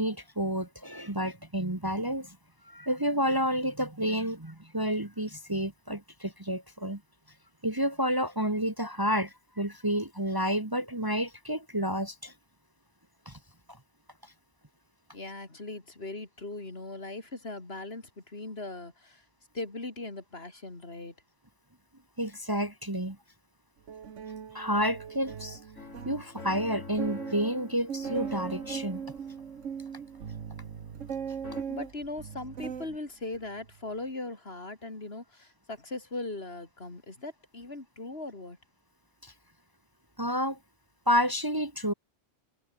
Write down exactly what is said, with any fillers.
need both, but in balance. If you follow only the brain, you will be safe but regretful. If you follow only the heart, you will feel alive but might get lost. Yeah, actually, it's very true. You know, life is a balance between the stability and the passion, right? Exactly. Heart gives you fire and brain gives you direction. But you know, some people will say that follow your heart and you know, success will uh, come. Is that even true or what? Uh, Partially true.